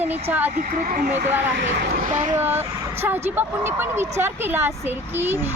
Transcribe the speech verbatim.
सेनेच्या अधिकृत उमेदवार आहेत, तर शहाजी बापूंनी पण विचार केला असेल की